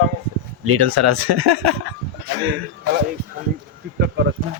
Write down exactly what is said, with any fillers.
Liton sir আছে। TikTok করার